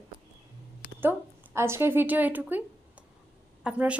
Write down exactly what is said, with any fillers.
তো আজকের ভিডিও এটুকুই। আপনারা